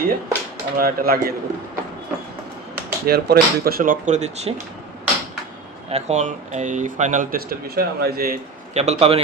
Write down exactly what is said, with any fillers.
দিয়ে আমরা এটা লাগিয়ে দেবো। দেওয়ার পরে দুই পাশে লক করে দিচ্ছি। এখন এই ফাইনাল টেস্টের বিষয় আমরা এই যে কেবল পাবেন